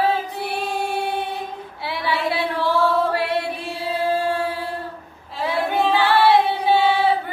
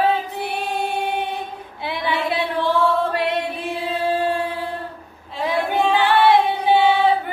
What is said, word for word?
And I can walk with you.